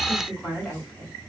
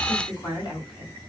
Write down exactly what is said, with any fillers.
Required output.